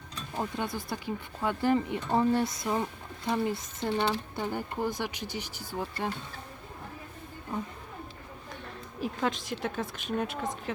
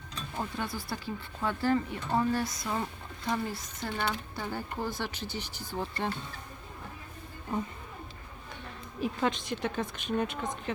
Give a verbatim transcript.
od razu z takim wkładem i one są, tam jest cena daleko, za trzydzieści złotych. O. I patrzcie, taka skrzyneczka z kwiatami.